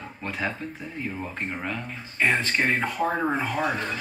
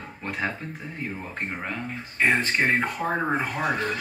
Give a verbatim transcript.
What happened there? You were walking around? And it's getting harder and harder